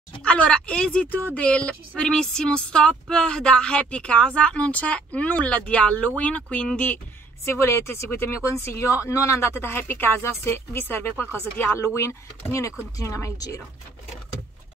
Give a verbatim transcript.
Allora, esito del primissimo stop da Happy Casa, non c'è nulla di Halloween, quindi se volete, seguite il mio consiglio, non andate da Happy Casa se vi serve qualcosa di Halloween, quindi io ne continuo il giro.